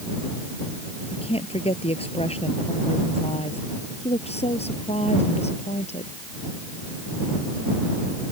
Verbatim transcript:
I can't forget the expression of Paul Gordon's eyes. He looked so surprised and disappointed.